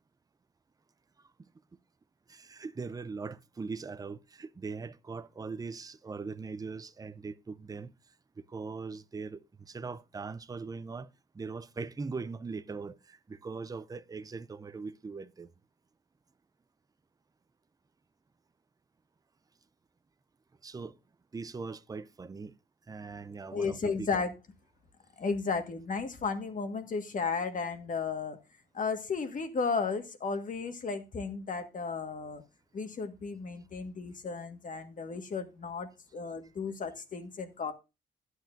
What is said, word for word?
There were a lot of police around. They had caught all these organizers and they took them because there, instead of dance was going on, there was fighting going on later on because of the eggs and tomato we threw at them. So this was quite funny, and yeah, one of Yes, the big. exact, exactly. Nice, funny moments you shared, and uh, uh, see, we girls always like think that uh, we should be maintained decent, and uh, we should not uh, do such things in common.